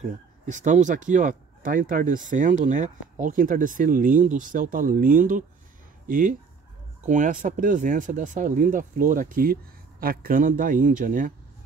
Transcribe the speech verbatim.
bonito. Estamos aqui, ó, tá entardecendo, né? Olha que entardecer lindo, o céu tá lindo. E com essa presença dessa linda flor aqui, a cana da Índia, né?